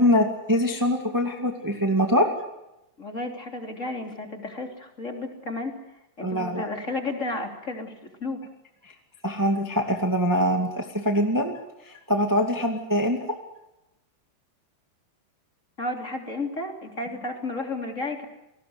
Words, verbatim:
لمّا تجهزي الشنط وكل حاجة وتبقي في المطار؟ والله دي حاجة ترجّعني أنتِ هتتدخّلي في شخصيات بنت كمان، أنتِ لا، لأ، متدخّلة جدًا على فكرة ده مش أسلوب. صح عندِك حق يا فندم، أنا متأسفة جدًا. طَب هتقعدي لحد إمتى؟ هاقعد لحد إمتى؟ أنتِ عايزة تعرفي مروحي ومرجعي ك